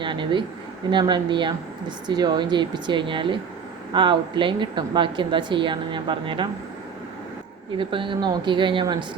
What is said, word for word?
ഞാനിത് ഇതിന് നമ്മൾ എന്ത് ചെയ്യാം, ജസ്റ്റ് ജോയിൻ ചെയ്യിപ്പിച്ച് കഴിഞ്ഞാൽ ആ ഔട്ട്ലൈൻ കിട്ടും. ബാക്കി എന്താ ചെയ്യാമെന്ന് ഞാൻ പറഞ്ഞുതരാം. ഇതിപ്പോൾ നിങ്ങൾക്ക് നോക്കിക്കഴിഞ്ഞാൽ മനസ്സിലാവും.